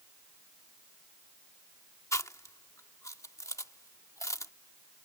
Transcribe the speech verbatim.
(no speech)